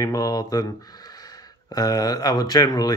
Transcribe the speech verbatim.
more than uh, our generally